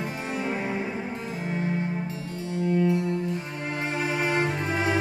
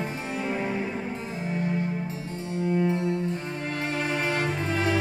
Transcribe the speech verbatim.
(no speech)